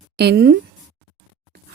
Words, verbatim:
in